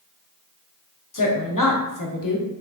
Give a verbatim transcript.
"Certainly not," said the Duke.